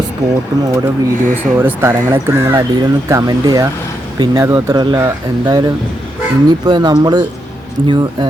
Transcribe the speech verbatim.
സ്പോട്ടും ഓരോ വീഡിയോസും ഓരോ സ്ഥലങ്ങളൊക്കെ നിങ്ങൾ അടിയിലൊന്ന് കമൻറ്റ് ചെയ്യുക. പിന്നെ അത് മാത്രമല്ല, എന്തായാലും ഇനിയിപ്പോൾ നമ്മൾ ന്യൂ